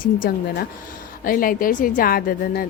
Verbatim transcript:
ꯏꯁꯤꯡ ꯆꯪꯗꯅ ꯑꯗꯩ ꯂꯥꯏꯇꯔꯁꯦ ꯌꯥꯗꯗꯅ